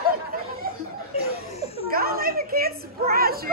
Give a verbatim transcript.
God, I can't surprise you.